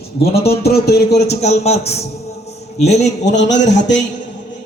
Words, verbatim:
গণতন্ত্র তৈরি করেছে কার্ল মার্কস, লেনিন, ওনাদের হাতেই